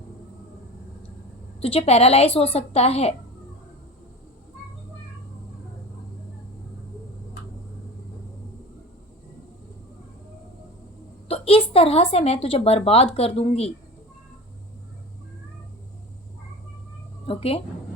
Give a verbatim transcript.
तुझे पैरालाइज हो सकता है। तो इस तरह से मैं तुझे बर्बाद कर दूंगी। Okay okay?